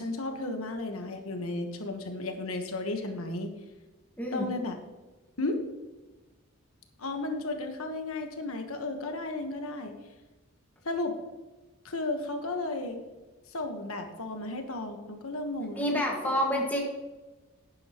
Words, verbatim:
ฉันชอบเธอมากเลยนะอยากอยู่ในชมรมฉันอยากอยู่ในสตอรี่ฉันไหมอืมต้องเลยแบบหืมอ๋อมันชวนกันเข้าง่ายๆใช่ไหมก็เออก็ได้เลยก็ได้สรุปคือเขาก็เลยส่งแบบฟอร์มมาให้ตองเราก็เริ่มงงแล้วมีแบบฟอร์มเป็นจริง